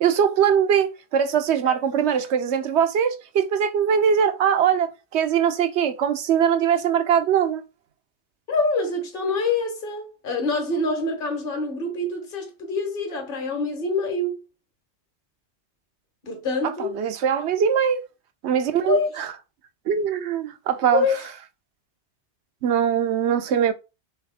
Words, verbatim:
Eu sou o plano B. Parece que vocês marcam primeiro as coisas entre vocês e depois é que me vêm dizer ah, olha, queres ir não sei o quê. Como se ainda não tivessem marcado nada. Não, mas a questão não é essa. Uh, nós, nós marcámos lá no grupo e tu disseste que podias ir à praia há um mês e meio. Portanto... Ah pá, mas isso foi há um mês e meio. Um mês e meio. Ah pá. Não, não sei mesmo.